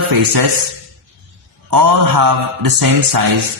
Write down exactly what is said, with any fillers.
faces all have the same size